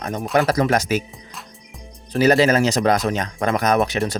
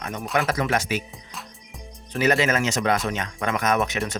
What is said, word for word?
ano, parang tatlong plastic. So nilagay na lang niya sa braso niya para makahawak siya dun sa